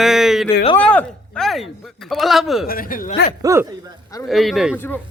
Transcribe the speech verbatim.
Hey, apa? Hey, kepala apa? Hey, hey,